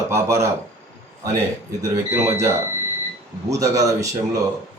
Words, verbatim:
పాపారావు అనే ఇద్దరు వ్యక్తుల మధ్య భూ తగాదా విషయంలో